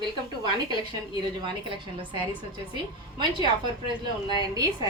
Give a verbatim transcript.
Welcome to Vani collection. ఈరోజు వాణి కలెక్షన్లో శారీస్ వచ్చేసి మంచి ఆఫర్ ప్రైస్లో ఉన్నాయండి.